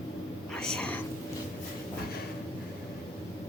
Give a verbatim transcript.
Ayan.